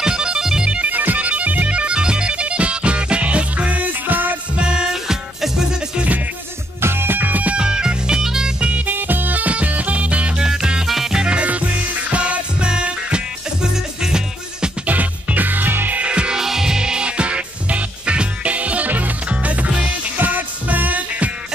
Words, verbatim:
(no speech)